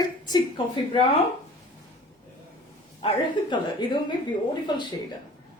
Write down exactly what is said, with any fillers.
coffee brown, அழகு colour, இதுவுமே beautiful shade.